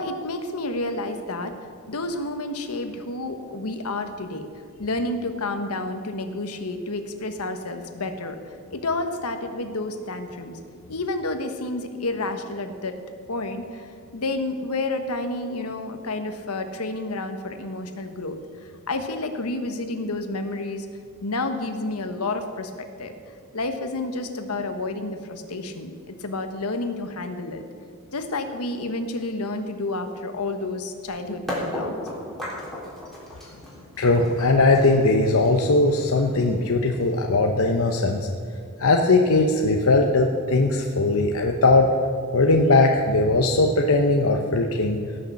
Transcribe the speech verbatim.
it makes me realize that those moments shaped who we are today, learning to calm down, to negotiate, to express ourselves better. It all started with those tantrums. Even though they seemed irrational at that point, they were a tiny, you know, kind of uh, training ground for emotional growth. I feel like revisiting those memories now gives me a lot of perspective. Life isn't just about avoiding the frustration, it's about learning to handle it, just like we eventually learn to do after all those childhood problems. True, and I think there is also something beautiful about the innocence. As the kids, we felt the things fully and without holding back. There was no pretending or filtering,